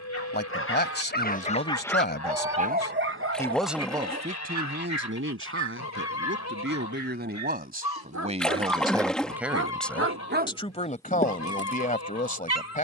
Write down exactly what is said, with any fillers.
Like the blacks in his mother's tribe, I suppose. He wasn't above fifteen hands and an inch high, but looked a deal bigger than he was, for the way he held his head up and carried himself. This trooper in the colony will be after us like a